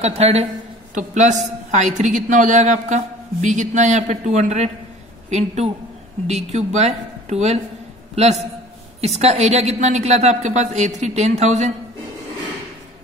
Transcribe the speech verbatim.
का थर्ड है तो प्लस आई थ्री कितना हो जाएगा आपका, बी कितना है यहाँ पे two hundred into D cube by twelve plus इसका एरिया कितना निकला था आपके पास ए थ्री टेन थाउजेंड